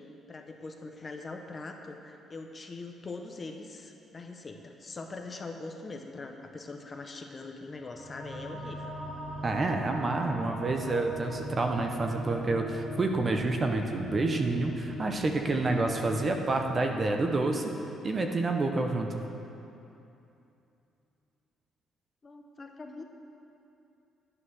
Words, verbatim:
Pra depois, quando finalizar o prato, eu tiro todos eles da receita. Só pra deixar o gosto mesmo, pra a pessoa não ficar mastigando aquele negócio, sabe? É horrível. É, é amargo. Uma vez eu tenho esse trauma na infância porque eu fui comer justamente um beijinho, achei que aquele negócio fazia parte da ideia do doce e meti na boca junto. Não, tá acabando.